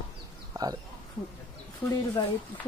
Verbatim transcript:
আর ফুলির বাড়ি